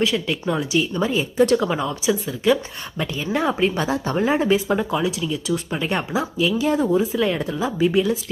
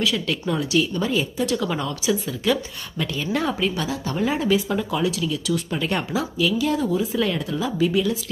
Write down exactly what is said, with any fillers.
Vision technology, இந்த மாதிரி எக்கச்சக்கமான ஆப்ஷன்ஸ் இருக்கு. பட் என்ன அப்படின்னு பார்த்தா தமிழ்நாடு பேஸ் பண்ண காலேஜ் நீங்க சூஸ் பண்ணுறீங்க அப்படின்னா எங்கேயாவது ஒரு சில இடத்துல தான் பிபிஎல்